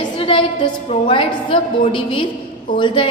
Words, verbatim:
Balanced diet thus provides the body with all the